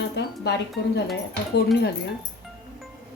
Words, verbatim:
आता बारीक करून झालाय. आता फोडणी घालूया.